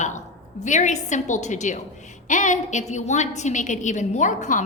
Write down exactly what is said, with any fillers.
well. Very simple to do. And if you want to make it even more common,